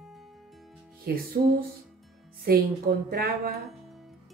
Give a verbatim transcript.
Jesús se encontraba